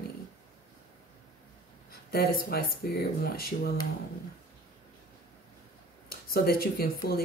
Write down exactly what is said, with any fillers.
That is why Spirit wants you alone, so that you can fully